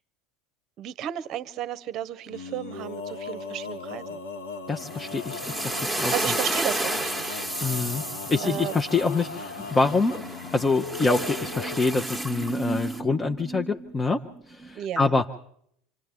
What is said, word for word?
Wie kann es eigentlich sein, dass wir da so viele Firmen haben mit so vielen verschiedenen Preisen? Das verstehe ich tatsächlich auch Also, ich nicht. verstehe das nicht. Mhm. Ich ich ich Äh verstehe auch nicht, warum also, ja, okay, ich verstehe, dass es 'n, äh, Grundanbieter gibt, ne? Ja. Aber